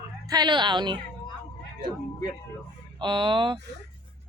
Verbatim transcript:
ไทเลอร์เอานี่อ๋อ